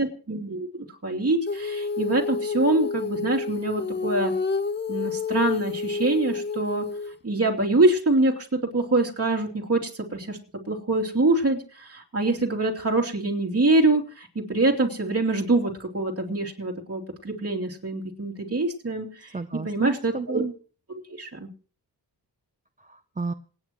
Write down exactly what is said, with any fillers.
не будут хвалить. И в этом всём, как бы, знаешь, у меня вот такое, м, странное ощущение, что я боюсь, что мне что-то плохое скажут, не хочется про ся что-то плохое слушать. А если говорят хорошее, я не верю, и при этом всё время жду вот какого-то внешнего такого подкрепления своим каким-то действиям и понимаю, Согласна что с это тобой. полнейшее. А